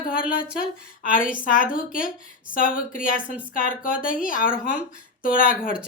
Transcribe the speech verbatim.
घर ला चल और इस साधु के सब क्रिया संस्कार कर दही और हम तोरा घर